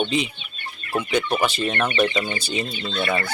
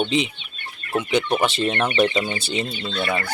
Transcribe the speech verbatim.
B. Complete po kasi yun ng vitamins and minerals.